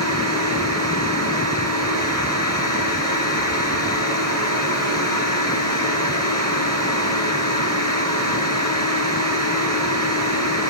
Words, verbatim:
(no speech)